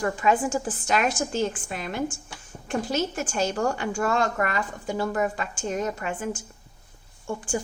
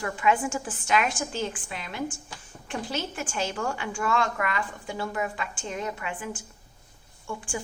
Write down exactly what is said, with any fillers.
were present at the start of the experiment, complete the table and draw a graph of the number of bacteria present up to